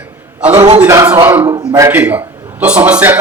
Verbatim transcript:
अगर वो विधानसभा में बैठेगा तो समस्या